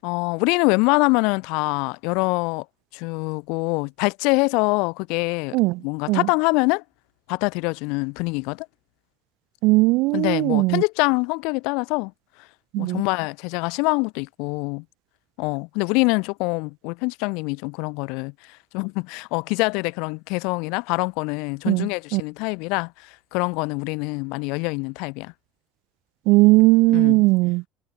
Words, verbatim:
어, 우리는 웬만하면은 다 열어주고 발제해서 그게 응, 뭔가 응. 타당하면은 받아들여주는 분위기거든? 근데 뭐 음, 편집장 성격에 따라서 뭐 음, 정말 제재가 심한 것도 있고, 어, 근데 우리는 조금, 우리 편집장님이 좀 그런 거를 좀, 어, 기자들의 그런 개성이나 발언권을 음, 존중해 음, 주시는 타입이라 그런 거는 우리는 많이 열려 있는 타입이야. 음. 음.